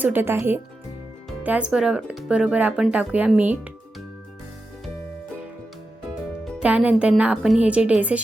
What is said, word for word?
सुटत आहे। त्याचबरोबर बरोबर आपण टाकूया मीठ। त्यानंतर ना आपण हे जे डेझे